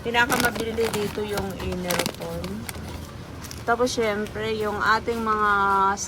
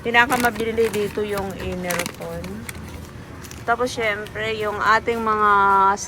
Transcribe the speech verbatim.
Pinakamabili dito yung inner con. Tapos syempre yung ating mga